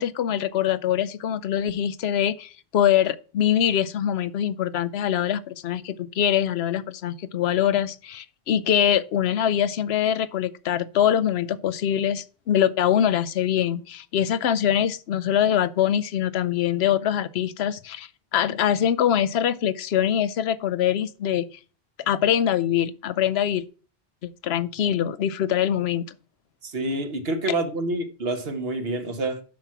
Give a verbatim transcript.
es como el recordatorio, así como tú lo dijiste, de poder vivir esos momentos importantes al lado de las personas que tú quieres, al lado de las personas que tú valoras, y que uno en la vida siempre debe recolectar todos los momentos posibles de lo que a uno le hace bien. Y esas canciones, no solo de Bad Bunny, sino también de otros artistas, ha- hacen como esa reflexión y ese recorderis de aprenda a vivir, aprenda a vivir tranquilo, disfrutar el momento. Sí, y creo que Bad Bunny lo hace muy bien. O sea,